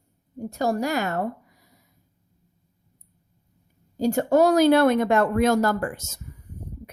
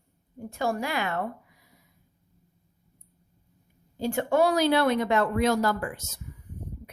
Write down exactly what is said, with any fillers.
until now, into only knowing about real numbers.